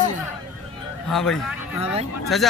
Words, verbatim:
हाँ भाई हाँ भाई चाचा